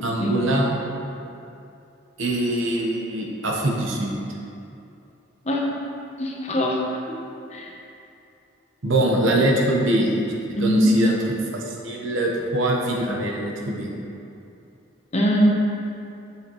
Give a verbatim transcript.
Angola et Afrique du Sud. D'accord. Bon, la lettre B. Je te donne aussi un truc facile. Trois villes avec la lettre B. Hum,